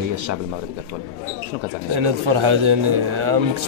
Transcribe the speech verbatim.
هي الشعب المغربي ككل شنو كتعني؟ يعني هذه الفرحه يعني